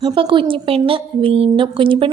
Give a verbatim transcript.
അപ്പോൾ കുഞ്ഞിപ്പെണ്ണ് വീണ്ടും കുഞ്ഞിപ്പെണ്ണ്